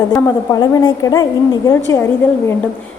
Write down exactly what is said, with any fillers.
நமது பலவினை கெட இந்நிகழ்ச்சி அறிதல் வேண்டும்.